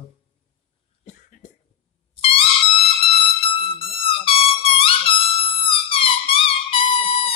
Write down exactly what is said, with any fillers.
(no speech)